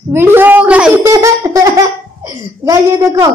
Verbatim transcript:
video guys guys ये देखो